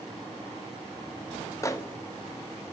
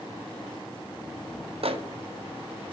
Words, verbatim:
(no speech)